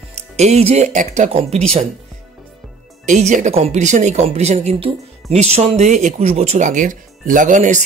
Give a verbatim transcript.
এই যে একটা কম্পিটিশন এই যে একটা কম্পিটিশন এই কম্পিটিশন কিন্তু নিঃসন্দেহে একুশ বছর আগের লাগানের